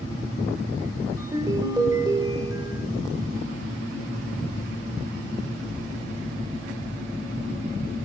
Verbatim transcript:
(no speech)